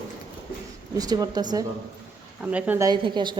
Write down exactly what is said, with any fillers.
বৃষ্টি পড়তেছে, আমরা এখানে দাঁড়িয়ে থেকে আজকে